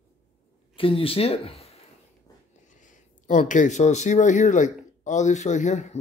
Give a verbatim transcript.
Can you see it? Okay, so see right here, like all this right here.